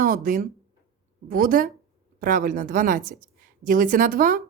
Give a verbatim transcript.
на один буде, правильно, дванадцять. Ділиться на два